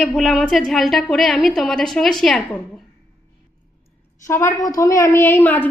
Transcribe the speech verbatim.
ভোলা মাছের ঝালটা করে আমি তোমাদের সঙ্গে শেয়ার করব। সবার প্রথমে আমি এই মাছ